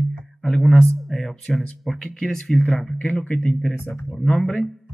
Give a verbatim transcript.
algunas eh, opciones. ¿Por qué quieres filtrar? ¿Qué es lo que te interesa? ¿Por nombre?